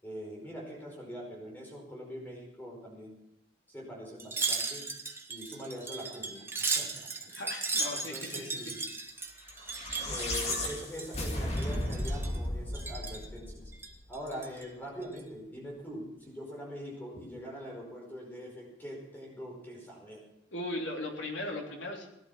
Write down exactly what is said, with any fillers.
Eh, mira qué casualidad, pero en eso Colombia y México también se parecen bastante, y súmale a eso la cumbia. No, sí, Entonces, sí, sí. Eh, esa sería como esas advertencias. Ahora, eh, rápidamente, dime tú, si yo fuera a México y llegara al aeropuerto del D F, ¿qué tengo que saber? Uy, lo, lo primero, lo primero es